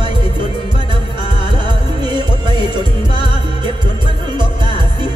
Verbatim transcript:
ไปจนว่าน้ำตาไหลอดไปจนว่าเก็บจนมันบอกกล้าสิ